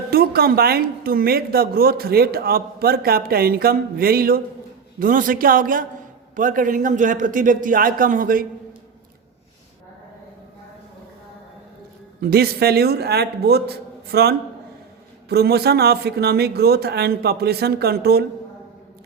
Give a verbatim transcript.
To combine to make the growth rate of per capita income very low. दोनों से क्या हो गया, पर कैपिटा इनकम जो है प्रति व्यक्ति आय कम हो गई। This failure at both front, promotion of economic growth and population control,